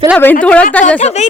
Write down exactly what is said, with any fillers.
પેલા ભાઈ તો ઓળખતા જશો. બે